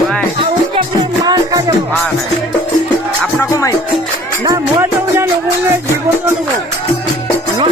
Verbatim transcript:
আপোনাকো মাৰিম না মই তো লোক জীৱ জন্তু